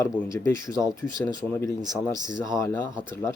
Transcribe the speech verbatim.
boyunca beş yüz altı yüz sene sonra bile insanlar sizi hala hatırlar.